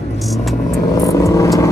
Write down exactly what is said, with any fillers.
(no speech)